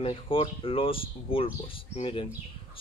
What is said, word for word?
mejor los bulbos. Miren,